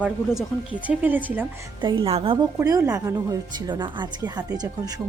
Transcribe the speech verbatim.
খাবারগুলো যখন কেচে ফেলেছিলাম তাই লাগাবো করেও লাগানো হচ্ছিল না। আজকে হাতে যখন